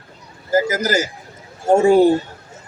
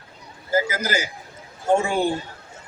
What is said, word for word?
ಯಾಕೆಂದರೆ ಅವರು